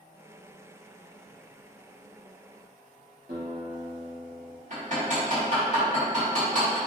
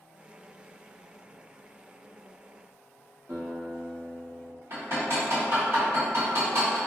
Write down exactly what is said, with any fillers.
(no speech)